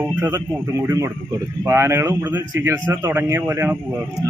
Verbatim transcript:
ഔഷധ കൂട്ടും കൂടിയും കൊടുക്കും. ആനകളും ഇവിടുന്ന് ചികിത്സ തുടങ്ങിയ പോലെയാണ് പോകാറുള്ളത്.